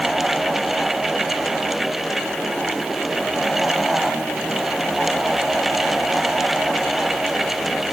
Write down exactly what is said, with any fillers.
(no speech)